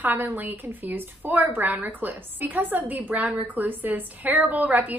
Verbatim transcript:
commonly confused for brown recluse. Because of the brown recluse's terrible reputation